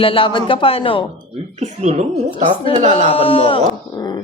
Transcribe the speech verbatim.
Lalaban ka pa, no? Tuslo lang mo. Tapos nalalaban mo ako?